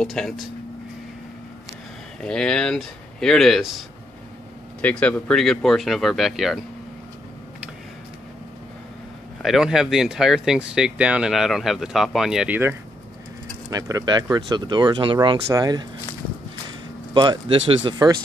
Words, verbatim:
tent. And here it is. Takes up a pretty good portion of our backyard. I don't have the entire thing staked down, and I don't have the top on yet either. And I put it backwards so the door is on the wrong side. But this was the first